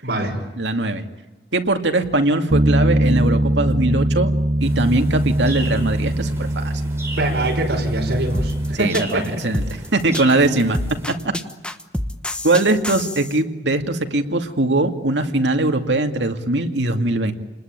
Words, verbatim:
Vale. La nueve. ¿Qué portero español fue clave en la Eurocopa dos mil ocho y también capital del Real Madrid? Esta es súper fácil. Venga, hay que casillar, serios. Sí, tal cual, excelente. Con la décima. ¿Cuál de estos, equi- de estos equipos jugó una final europea entre dos mil y dos mil veinte?